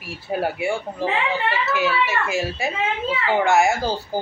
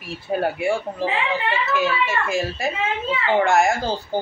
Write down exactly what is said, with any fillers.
पीछे लगे हो तुम लोगों ने उससे खेलते खेलते उसको उड़ाया तो उसको